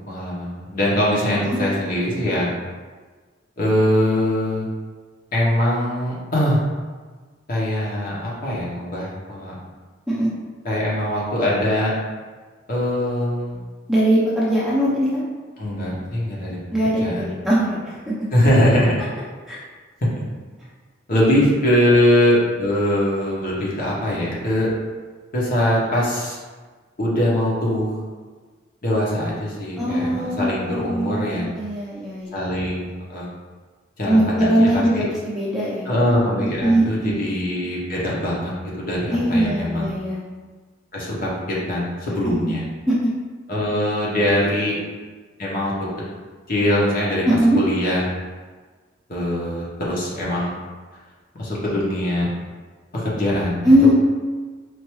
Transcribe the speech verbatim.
Pengalaman. Dan kalau misalnya untuk saya sendiri sih ya, eee, emang kayak apa ya, ngubah penga Mhm. kayak emang waktu ada, mmm Dari pekerjaan mungkin, Kak? Enggak sih, enggak dari Nggak ada juga? pekerjaan. Oke. Lebih ke, eee, lebih ke apa ya, ke ke saat pas udah mau tumbuh dewasa aja sih, kayak emang saling Oh, berumur ya, iya iya iya. saling, eee, cara pandangnya Pemikirannya juga pasti pasti beda ya? heeh, pemikirannya Mhm. tuh jadi beda banget gitu dari apa yang Iya emang iya iya. kita suka pikirkan sebelumnya. Mhm. Eee, dari emang waktu kecil, misalnya dari pas Mhm. kuliah, eee, terus emang masuk ke dunia pekerjaan, itu Mmm.